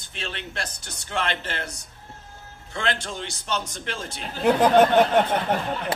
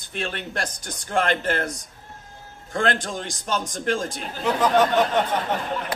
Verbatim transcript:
feeling best described as parental responsibility.